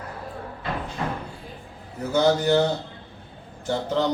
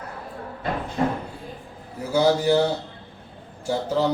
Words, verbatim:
ಯುಗಾದಿಯ ಜಾತ್ರಾ